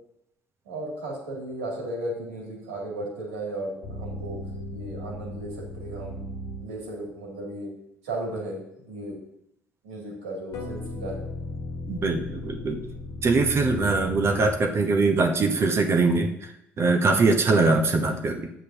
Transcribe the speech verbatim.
और ख़ासकर ये आशा रहेगा कि म्यूज़िक आगे बढ़ते रहे और हमको ये आनंद ले सकते हैं, हम ले सक मतलब ये चालू रहे ये म्यूज़िक का जो सिलसिला है। बिल्कुल, बिल्कुल। चलिए फिर अ, मुलाकात करते हैं, कभी बातचीत फिर से करेंगे। अ, काफ़ी अच्छा लगा आपसे बात करके।